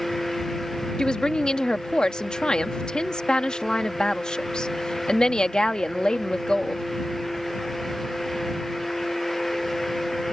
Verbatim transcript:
She was bringing into her ports in triumph ten Spanish line of battleships, and many a galleon laden with gold.